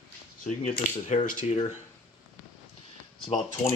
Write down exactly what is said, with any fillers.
So you can get this at Harris Teeter. It's about twenty